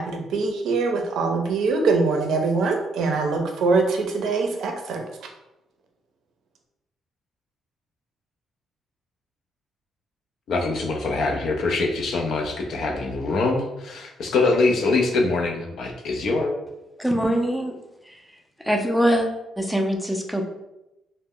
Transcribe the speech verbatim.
Happy to be here with all of you. Good morning, everyone, and I look forward to today's excerpt. Nothing, it's wonderful to have you here. Appreciate you so much. Good to have you in the room. Let's go to Elise. Elise, good morning. The mic is yours. Good morning, everyone in San Francisco